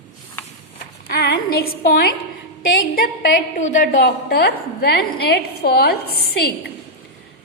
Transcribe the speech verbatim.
And next point, take the pet to the doctor when it falls sick.